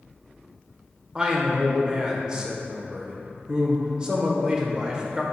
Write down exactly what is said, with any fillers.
I am an old man, said Milburn, who, somewhat late in life, got